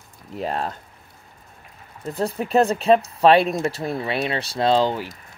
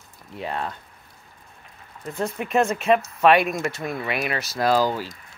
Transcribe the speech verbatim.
Yeah. It's just because it kept fighting between rain or snow.